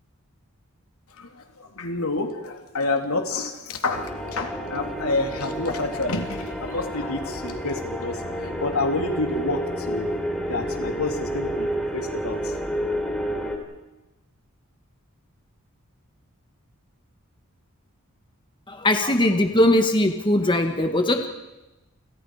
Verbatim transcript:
No, I have not. I have, I have not actually. I've not studied it to press my boss, but I only do the work to that my boss is going to be impressed about. I see the diplomacy you pulled right there, but okay.